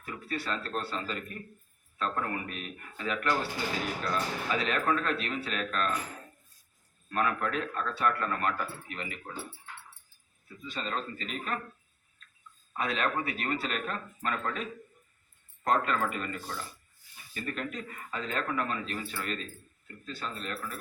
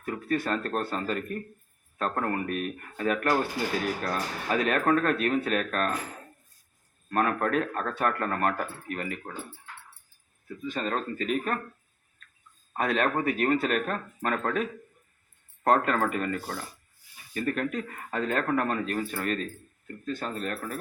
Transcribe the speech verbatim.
తృప్తి శాంతి కోసం అందరికీ తపన ఉండి అది ఎట్లా వస్తుందో తెలియక అది లేకుండా జీవించలేక మనం పడే అగచాట్లు అన్నమాట ఇవన్నీ కూడా. తృప్తి శాంతి తర్వాత తెలియక అది లేకపోతే జీవించలేక మన పడే పాటలు అన్నమాట ఇవన్నీ కూడా. ఎందుకంటే అది లేకుండా మనం జీవించడం, ఏది తృప్తి శాంతి లేకుండా